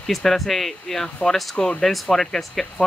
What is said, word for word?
किस तरह से फॉरेस्ट को डेंस फॉरेस्ट कैसे